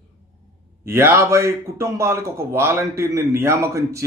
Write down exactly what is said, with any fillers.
యాభై కుటుంబాలకు ఒక వాలంటీర్ని నియామకం